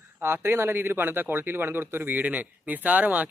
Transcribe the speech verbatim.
അത്രയും നല്ല രീതിയിൽ പണിത ക്വാളിറ്റിയിൽ പണിത് കൊടുത്ത ഒരു വീടിനെ നിസ്സാരമാക്കി